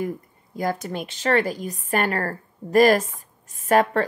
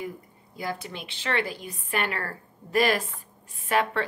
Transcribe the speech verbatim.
You, you have to make sure that you center this separate